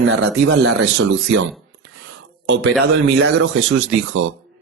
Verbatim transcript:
narrativa la resolución. Operado el milagro, Jesús dijo: